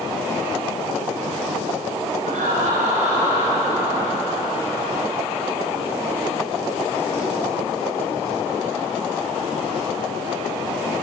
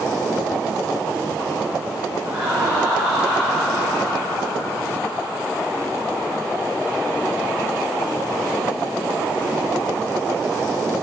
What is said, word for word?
(no speech)